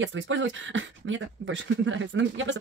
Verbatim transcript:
использовать. Мне это больше нравится. Ну, я просто